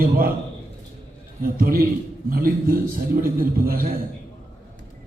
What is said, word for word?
தொழில் நலிந்து சரிவடைந்திருப்பதாக